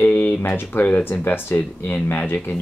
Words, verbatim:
a Magic player that's invested in Magic and